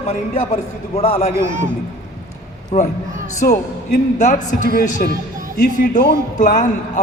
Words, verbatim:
మన ఇండియా పరిస్థితి కూడా అలాగే ఉంటుంది. Right. So in that situation, if you don't plan